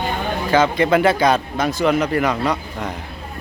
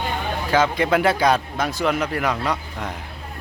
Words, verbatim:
ครับเก็บบรรยากาศบางส่วนแล้วพี่น้องเนาะอ่า